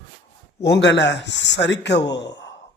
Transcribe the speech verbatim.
உங்களை சரிக்கவோ